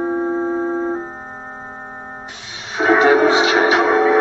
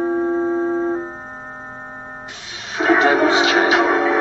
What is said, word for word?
The devil's chasing.